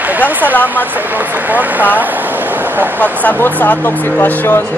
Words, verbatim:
Daghang salamat sa inyong suporta at pagsabot sa atong sitwasyon